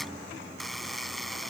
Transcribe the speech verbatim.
(no speech)